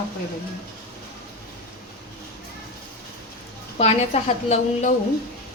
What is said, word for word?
पाण्याचा हात लावून लावून